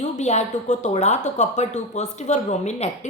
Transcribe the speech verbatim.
you B are to को तोड़ा तो कॉपर टू पॉजिटिव और ब्रोमीन नेगेटिव